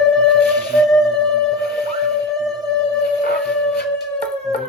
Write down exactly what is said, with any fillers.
(no speech)